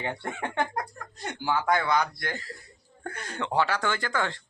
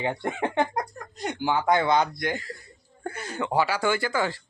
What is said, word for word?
ঠিক আছে মাথায় বাজছে হঠাৎ হয়েছে তো